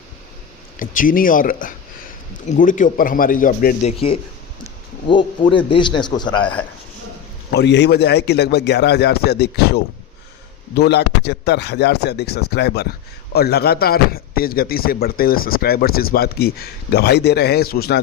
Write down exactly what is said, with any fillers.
चीनी और गुड़ के ऊपर हमारी जो अपडेट देखिए वो पूरे देश ने इसको सराहा है और यही वजह है कि लगभग ग्यारह हज़ार से अधिक शो, दो लाख पचहत्तर हज़ार से अधिक सब्सक्राइबर और लगातार तेज़ गति से बढ़ते हुए सब्सक्राइबर्स इस बात की गवाही दे रहे हैं, सूचना